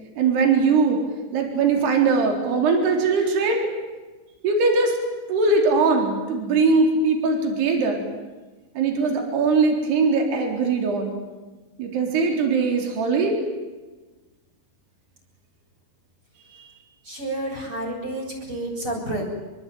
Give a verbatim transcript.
And when you like when you find a common cultural trait, you can just pull it on to bring people together. And it was the only thing they agreed on. You can say today is Holi. Shared heritage creates a bridge.